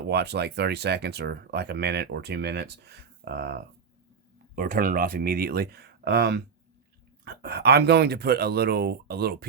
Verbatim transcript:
watch like thirty seconds or like a minute or two minutes, uh, or turn it off immediately. Um, I'm going to put a little a little